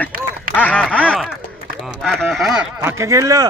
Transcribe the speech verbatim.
పక్కకెళ్ళు